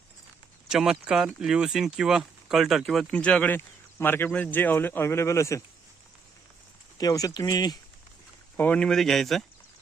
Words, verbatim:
चमत्कार, लिओसिन किंवा कल्टर किंवा तुमच्याकडे मार्केटमध्ये जे अवेलेबल असेल ते औषध तुम्ही फवारणीमध्ये घ्यायचं आहे.